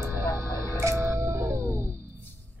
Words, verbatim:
(no speech)